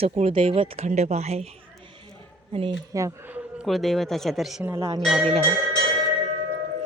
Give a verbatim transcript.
कुळदैवत खंडोबा आहे आणि या कुळदैवताच्या दर्शनाला आम्ही आलेले आहोत.